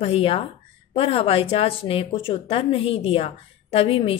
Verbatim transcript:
भैया, पर हवाई जहाज ने कुछ उत्तर नहीं दिया। तभी